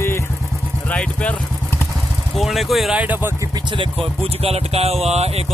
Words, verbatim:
ride पर बोलने को ही राइड अब पिछे देखो बुज का लटकाया हुआ एक